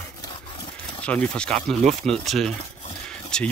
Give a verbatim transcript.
sådan vi får skabt noget luft ned til, til